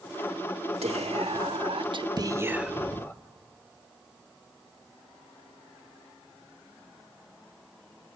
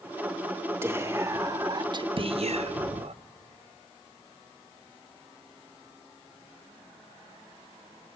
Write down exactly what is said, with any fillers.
Dare to be you.